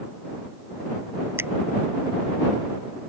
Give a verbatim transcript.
(no speech)